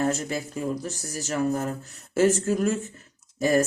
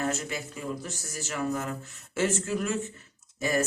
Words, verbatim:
enerji bekliyordur sizi canlarım. Özgürlük, e,